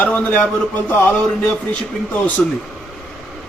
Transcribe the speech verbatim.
ఆరు వందల యాభై రూపాయలతో ఆల్ ఓవర్ ఇండియా ఫ్రీ షిప్పింగ్తో వస్తుంది.